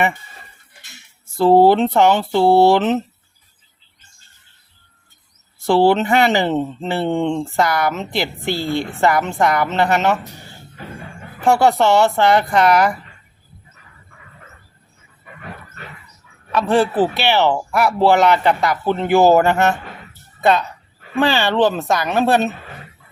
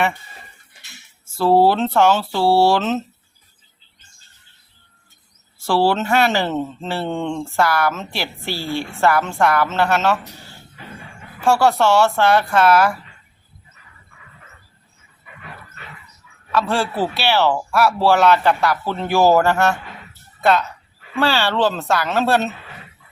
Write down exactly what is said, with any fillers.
ศูนย์สองศูนย์ศูนย์ห้าหนึ่งหนึ่งสามเจ็ดสี่สามสามนะคะเนาะธกส.สาขาอำเภอกู่แก้วพระบัวลากตปุญโญนะคะกะมาร่วมสั่งน้ำเพิ่น